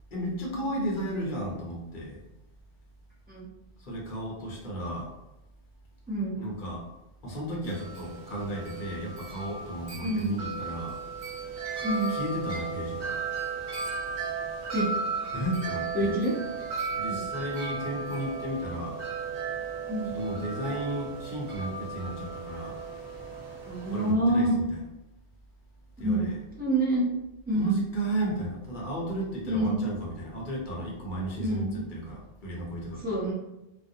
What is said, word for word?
えめっちゃ可愛いデザインあるじゃんと思って、うん、それ買おうとしたら、うん、なんかその時はちょっと考えててやっぱ買おうと思って見に行ったら、うん、消えてたのよページが。えっ？売り切れ？実際に店舗に行ってみたら、うん、ちょっともうデザイン新規のやつになっちゃったから、これ持ってないっすみたいなって言われ、うんね、マジかーみたいな。ただアウトレット行ったらワンチャンかみたいな、アウトレットはあのいっこまえのシーズンに移ってるから、売れ残りとかそう